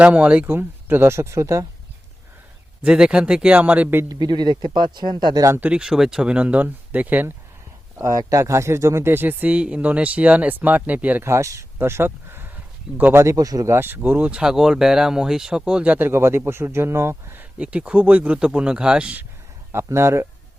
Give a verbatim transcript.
আসসালামু আলাইকুম প্রিয় দর্শক শ্রোতা, যে যেখান থেকে আমার এই ভিডিওটি দেখতে পাচ্ছেন তাদের আন্তরিক শুভেচ্ছা অভিনন্দন। দেখেন, একটা ঘাসের জমিতে এসেছি, ইন্দোনেশিয়ান স্মার্ট নেপিয়ার ঘাস। দর্শক, গবাদি পশুর ঘাস, গরু, ছাগল, ভেড়া, মহিষ সকল জাতের গবাদি পশুর জন্য একটি খুবই গুরুত্বপূর্ণ ঘাস। আপনার